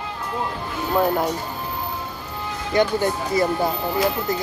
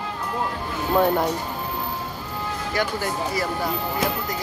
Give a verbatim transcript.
mười này, lihat udah diam dah, lihat udah